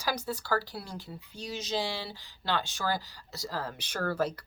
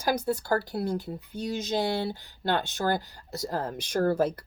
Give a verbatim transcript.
times this card can mean confusion, not sure, um, sure like